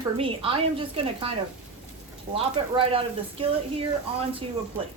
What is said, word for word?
For me, I am just gonna kind of plop it right out of the skillet here onto a plate.